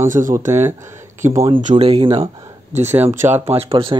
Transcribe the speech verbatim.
chances होते हैं कि बॉन्ड जुड़े ही ना, जिसे हम चार पाँच परसेंट